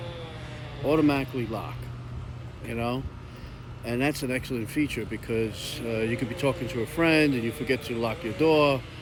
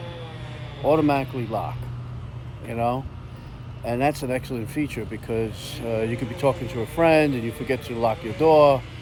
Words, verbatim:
automatically lock, you know? And that's an excellent feature because uh, you could be talking to a friend and you forget to lock your door,